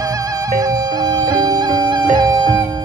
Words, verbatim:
(no speech)